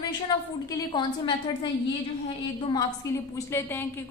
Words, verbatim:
conservation of food के लिए कौन से मेथड्स हैं, ये जो है एक दो मार्क्स के लिए पूछ लेते हैं कि